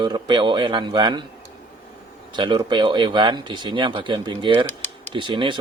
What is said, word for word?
Jalur P O E lan W A N. Jalur P O E W A N di sini yang bagian pinggir, di sini